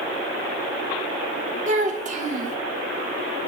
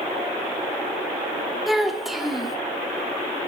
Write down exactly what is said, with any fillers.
No time.